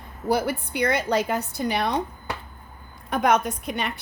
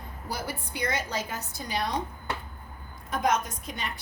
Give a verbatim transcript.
What would Spirit like us to know about this connection?